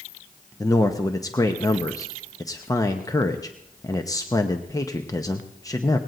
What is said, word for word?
The North, with its great numbers, its fine courage, and its splendid patriotism, should never